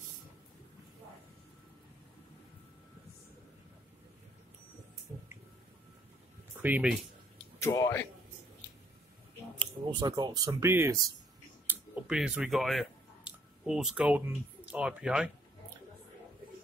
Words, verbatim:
Creamy, dry. We've also got some beers. What beers we got here? All's Golden I P A.